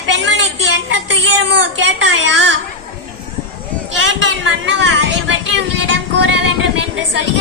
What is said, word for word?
பெண்மணிக்கு என்ன துயரமோ கேட்டாயா? கேட்டேன் மன்னவா, அதை பற்றி உங்களிடம் கூற வேண்டும் என்று சொல்கிறேன்.